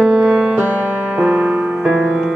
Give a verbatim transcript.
(no speech)